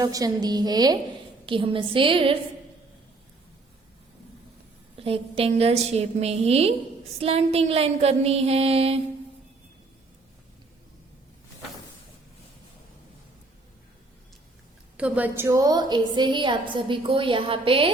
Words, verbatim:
Instruction दी है कि हमें सिर्फ रेक्टेंगल शेप में ही स्लांटिंग लाइन करनी है। तो बच्चों ऐसे ही आप सभी को यहाँ पे